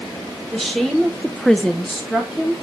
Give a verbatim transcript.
The shame of the prison struck him